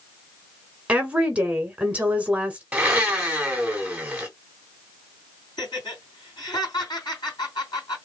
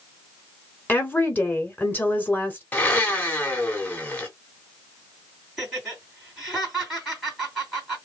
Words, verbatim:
Every day until his last...